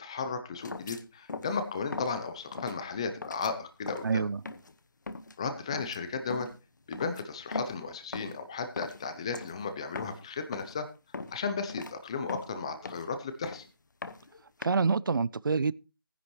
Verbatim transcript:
تحرّك لسوق جديد لمّا القوانين طبعًا أو الثقافة المحلية تبقى عائق كده قدّامك. أيوه. رَد فعل الشركات دوّة بيبان في تصريحات المؤسسين أو حتى التعديلات اللي هم بيعملوها في الخدمة نفسها عشان بس يتأقلموا أكتر مع التغيرات اللي بتحصل. فعلًا نقطة منطقية جدًا.